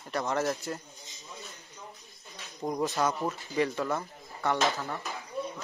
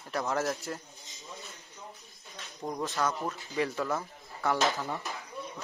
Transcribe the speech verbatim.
এটা ভাড়া যাচ্ছে পূর্ব শাহপুর বেলতলা কানলা থানা।